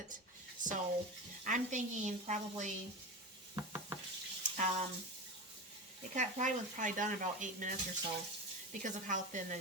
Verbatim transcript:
So I'm thinking probably, um, it probably was probably done in about eight minutes or so because of how thin the